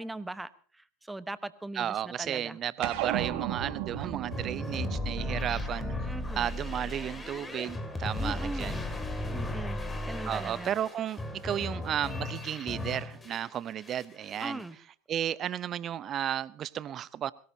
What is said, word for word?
ng baha. So, dapat kumilos Oo, na kasi talaga. nababara yung mga ano 'di ba, mga drainage, nahihirapan, ah, Mm. dumaloy yung tubig, tama ka diyan. Mm, mm, gano'n Oo, talaga. pero kung ikaw yung, ah, magiging leader ng komunidad, ayan, Hmm. eh, ano naman yung, ah, gusto mong hakbang